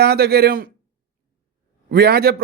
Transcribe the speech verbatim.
ആരാധകരും വ്യാജ